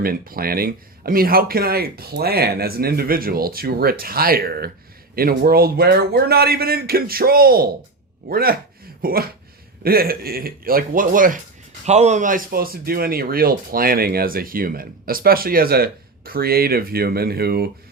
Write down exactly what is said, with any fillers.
planning. I mean, how can I plan as an individual to retire in a world where we're not even in control? We're not, what, like, what, what, how am I supposed to do any real planning as a human? Especially as a creative human who